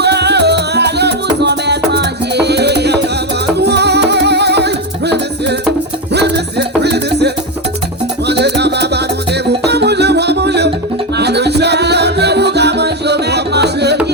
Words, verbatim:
(no speech)